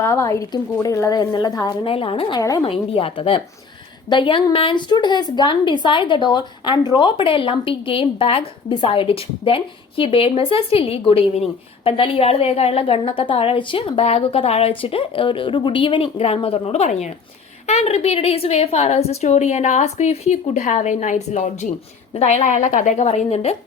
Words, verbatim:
യുവാവായിരിക്കും കൂടെയുള്ളത് എന്നുള്ള ധാരണയിലാണ് അയാളെ മൈൻഡ് ചെയ്യാത്തത്. The young man stood his gun beside the door and dropped a lumpy game bag beside it. Then he bade Missus Tilly good evening. അപ്പം എന്തായാലും ഇയാൾ വേഗം അയാളുടെ ഗണ്ണൊക്കെ താഴെ വെച്ച് ബാഗൊക്കെ താഴെ വെച്ചിട്ട് ഒരു ഗുഡ് ഈവനിങ് ഗ്രാൻഡ് മദറിനോട് പറയുകയാണ്. And repeated his way father's story and asked if he could have a night's lodging. എന്നിട്ട് അയാൾ അയാളുടെ കഥയൊക്കെ പറയുന്നുണ്ട്.